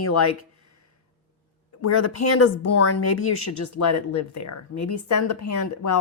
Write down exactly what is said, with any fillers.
like, where the panda's born, maybe you should just let it live there. Maybe send the panda, well,